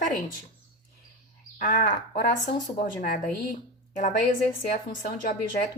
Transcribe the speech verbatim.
diferente. A oração subordinada aí, ela vai exercer a função de objeto